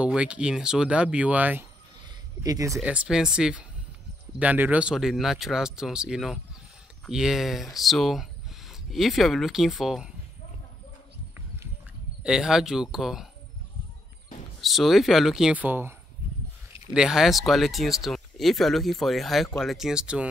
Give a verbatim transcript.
work in, so that be why it is expensive than the rest of the natural stones, you know. Yeah, so if you are looking for a how do you call so if you are looking for the highest quality stone, if you are looking for a high quality stone